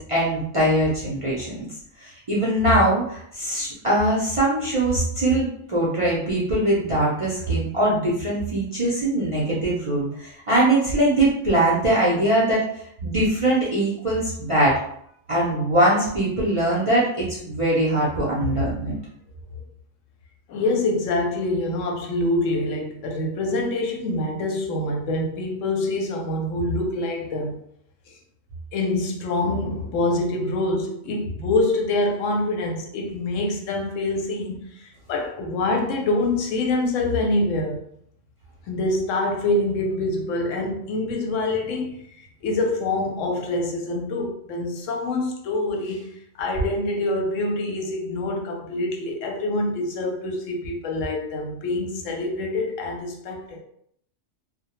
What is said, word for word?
entire generations. Even now, s- uh, some shows still portray people with darker skin or different features in negative role, and it's like they plant the idea that different equals bad. And once people learn that, it's very hard to unlearn it. Yes, exactly. You know, absolutely. Like representation matters so much. When people see someone who look like them in strong positive roles, it boosts their confidence. It makes them feel seen. But what they don't see themselves anywhere, they start feeling invisible, and invisibility is a form of racism too. When someone's story, identity, or beauty is ignored completely, everyone deserves to see people like them being celebrated and respected.